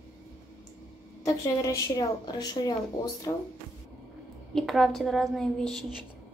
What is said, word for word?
Также я расширял, расширял остров и крафтил разные вещички.